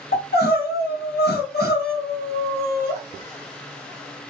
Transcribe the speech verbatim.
(no speech)